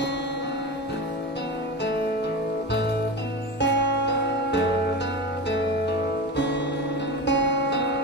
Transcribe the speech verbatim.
(no speech)